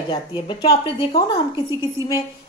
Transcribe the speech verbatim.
जाती है। बच्चों आपने देखा हो ना, हम किसी किसी में